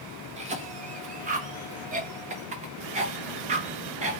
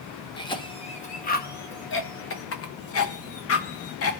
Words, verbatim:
(no speech)